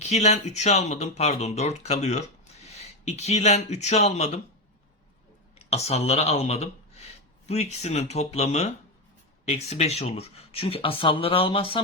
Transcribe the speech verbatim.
iki ile üçü almadım. Pardon, dört kalıyor. iki ile üçü almadım. Asalları almadım. Bu ikisinin toplamı eksi beş olur. Çünkü asalları almazsam